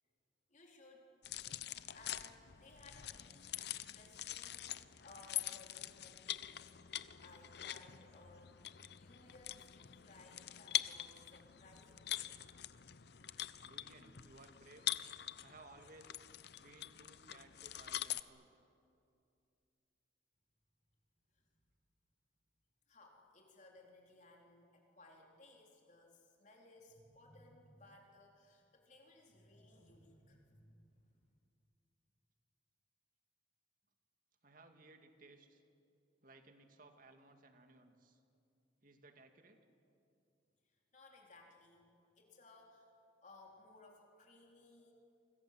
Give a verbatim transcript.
You should, and they had a really interesting uh, documentary I liked on U S crime that was surprisingly good. Brilliant, you are brave. I have always been too scared to try that food. Ha, it's a definitely an acquired taste. The smell is potent, but uh, the flavor is really unique. I have heard it tastes like a mix of almonds and onions. Is that accurate? Not exactly. It's a uh, more of a creamy